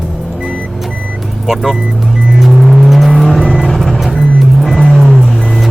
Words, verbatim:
กดดู